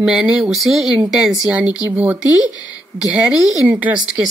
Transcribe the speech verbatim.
मैंने उसे इंटेंस यानी कि बहुत ही गहरी इंटरेस्ट के